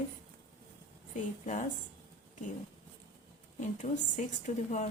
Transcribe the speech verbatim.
P plus Q into six to the power